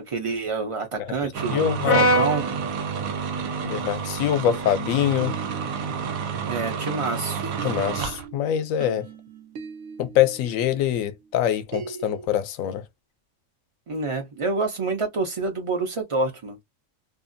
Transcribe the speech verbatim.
aquele ah, Bernardo atacante, Silva, Falcão. Bernardo Silva, Fabinho, É, timaço. timaço. Mas é, o P S G ele tá aí conquistando o coração, né? Né? Eu gosto muito da torcida do Borussia Dortmund.